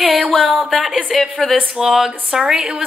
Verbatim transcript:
Okay, well, that is it for this vlog. Sorry it was